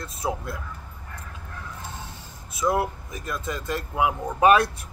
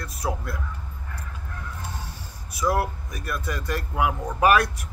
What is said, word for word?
It's strong there. So we got to take one more bite.